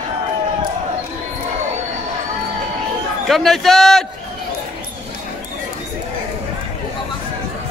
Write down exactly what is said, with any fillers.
Come, Nathan!